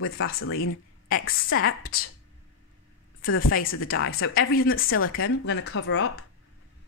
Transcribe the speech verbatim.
with Vaseline, except for the face of the die. So everything that's silicone, we're going to cover up.